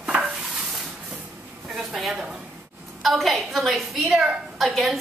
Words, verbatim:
There goes my other one. Okay, so my feet are against